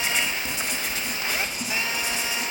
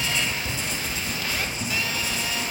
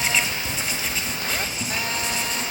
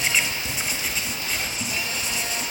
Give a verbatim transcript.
(no speech)